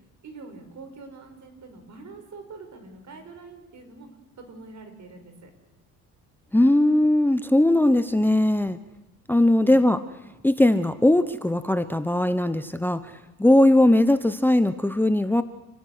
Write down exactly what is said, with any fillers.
医療や公共の安全とのバランスを取るためのガイドラインっていうのも整えられているんです。うーん、そうなんですね。あの、では、意見が大きく分かれた場合なんですが、合意を目指す際の工夫には